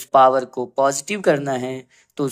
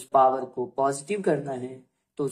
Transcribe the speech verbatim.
power को positive करना है तो